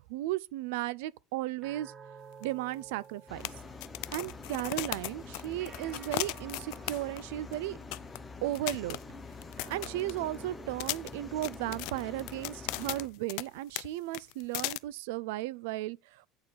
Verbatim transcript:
whose magic always demands sacrifice. And Caroline, she is very insecure and she is very overlooked. And she is also turned into a vampire against her will, and she must learn to survive while